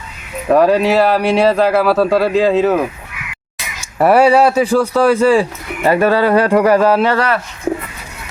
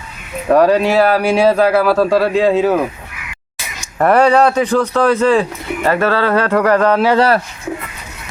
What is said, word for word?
তোরে নিয়ে আমি নিয়ে জায়গা মতন তোরে দিয়ে হিরো। হ্যাঁ যা, তুই সুস্থ হয়েছে একদম, আর ঠোকা যা, নিয়ে যা।